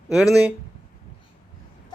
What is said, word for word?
ഏടുന്ന്